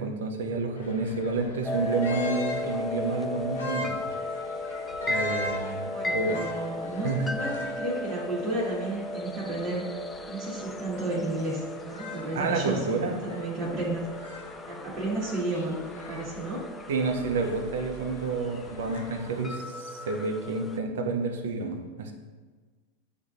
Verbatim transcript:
Entonces ya los japoneses igual entre su inglés malo y inglés malo. Creo que la cultura también tenés que aprender, no sé si es tanto el inglés. Ah, la cultura. También que aprendas, aprendas su idioma, parece, ¿no? Sí, no sé si te gusta el cuando va a un extranjero y se ve que intenta aprender su idioma. Así.